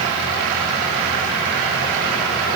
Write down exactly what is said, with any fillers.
(no speech)